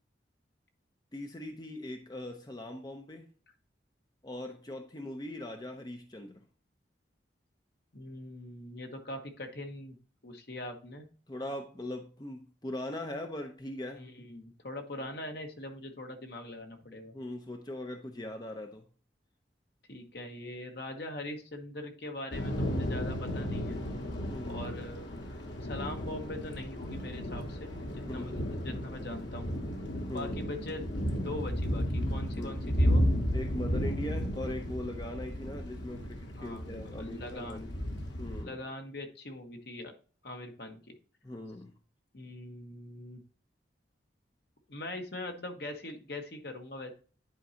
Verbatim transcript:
तीसरी थी एक अ, सलाम बॉम्बे। और चौथी मूवी राजा हरीश्चंद्र। हम्म, ये तो काफी कठिन पूछ लिया आपने। थोड़ा मतलब हम्म, पुराना है पर ठीक है। हम्म, थोड़ा पुराना है ना, इसलिए मुझे थोड़ा दिमाग लगाना पड़ेगा। हम्म सोचो अगर कुछ याद आ रहा है तो। ठीक है, ये राजा हरिश्चंद्र के बारे में तो मुझे ज्यादा पता नहीं है। और सलाम बॉम्बे तो नहीं होगी मेरे हिसाब से, जितना हम्म जितना मैं जानता हूँ। बाकी हम्म बचे दो, बची बाकी कौन सी कौन सी थी वो? एक मदर इंडिया है और एक वो लगान आई थी ना जिसमें वो क्रिकेट खेलते हैं हाँ, आमिर खान लगान। वाली। हम्म लगान भी अच्छी मूवी थी आ- आमिर खान की। हम्म हम्म, मैं इसमें मतलब गैस ही गैस ही करूंगा वैसे।